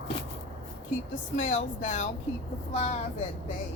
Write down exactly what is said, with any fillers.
Keep the smells down. Keep the flies at bay.